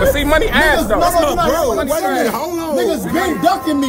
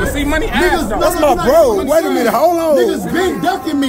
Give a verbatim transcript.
See, money ass, though. Niggas, no, That's no, my bro. Wait a minute, hold on. Niggas been ducking me.